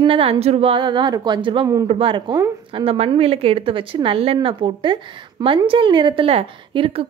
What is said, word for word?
சின்னது அஞ்சு ரூபா தான் இருக்கும், அஞ்சு ரூபா மூணு ரூபா இருக்கும். அந்த மண் விளக்கு எடுத்து வச்சு நல்லெண்ணெய் போட்டு மஞ்சள் நிறத்தில் இருக்க